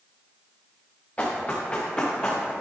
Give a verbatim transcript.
(no speech)